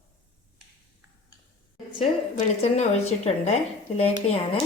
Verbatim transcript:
വെളിച്ചെണ്ണ ഒഴിച്ചിട്ടുണ്ട്. ഇതിലേക്ക് ഞാൻ